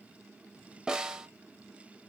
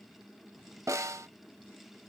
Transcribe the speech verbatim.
(no speech)